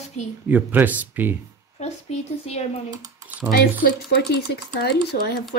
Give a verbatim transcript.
P. You press P. Press P to see your money. So I have clicked forty-six times, so I have